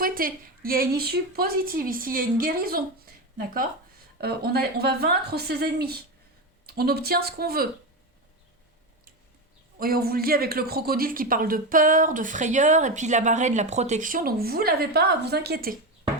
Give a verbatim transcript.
souhaiter. Il y a une issue positive ici, il y a une guérison. D'accord ? euh, on, a, on va vaincre ses ennemis. On obtient ce qu'on veut. Et on vous le dit avec le crocodile qui parle de peur, de frayeur, et puis la marraine, la protection. Donc vous n'avez pas à vous inquiéter.